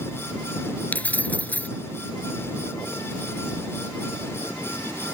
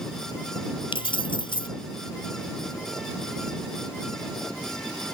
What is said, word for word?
(no speech)